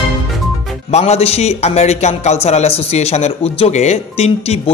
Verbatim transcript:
Bangladeshi American cultural অ্যাসোসিয়েশনের উদ্যোগে তিনটি